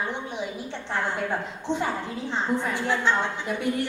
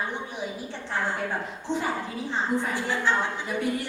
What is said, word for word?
เรื่องเลยนี่กับการเป็นแบบคู่แฝดกับพี่นี่ค่ะคู่แฝดที่เรียนเราเดี๋ยวปีนี้